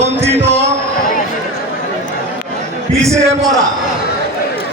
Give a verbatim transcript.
বঞ্চিত, পিছিয়ে পড়া